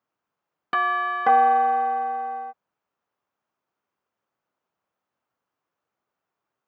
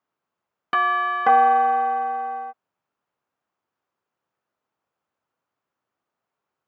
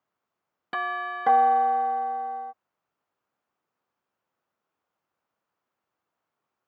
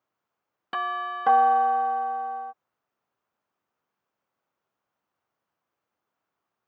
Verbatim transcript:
(no speech)